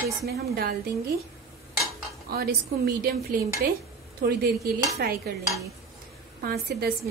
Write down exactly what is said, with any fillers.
तो इसमें हम डाल देंगे और इसको मीडियम फ्लेम पे थोड़ी देर के लिए फ्राई कर लेंगे, पाँच से दस मिनट।